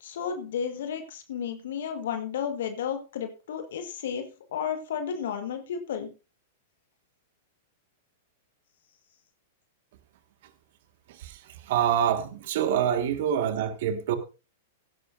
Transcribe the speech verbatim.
So these risks make me a wonder whether crypto is safe or for the normal people. Uh, so uh, you know uh, the crypto.